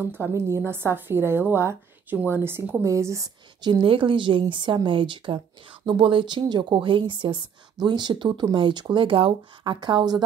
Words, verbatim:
a menina Safira Eloá, de um ano e cinco meses, de negligência médica. No boletim de ocorrências do Instituto Médico Legal, a causa da